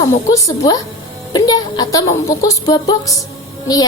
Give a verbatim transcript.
membungkus sebuah benda atau membungkus sebuah box. Nih ya.